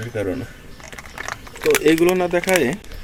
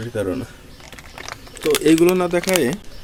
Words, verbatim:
কারণে তো এইগুলো না দেখায়